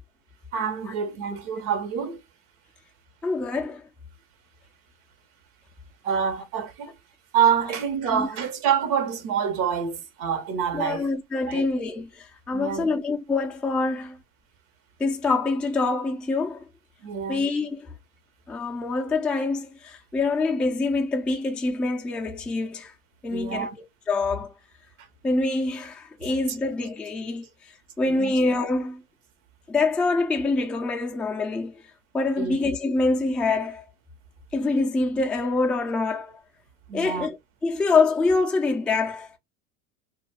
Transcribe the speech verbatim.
I'm good, thank you. How are you? I'm good. Uh, okay. Uh, I think uh, let's talk about the small joys uh, in our Yeah, life, right? certainly. I'm Yeah, also looking forward for this topic to talk with you. yeah, We, uh, most of the times, we are only busy with the big achievements we have achieved when we get a yeah, big job, when we ace the degree, when yeah, we, um, that's how only people recognize us normally. What are the big achievements we had, if we received the award or not. It, yeah, if we also, we also did that